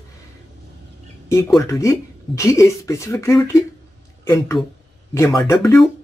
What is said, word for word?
equal to the G A specific gravity into gamma W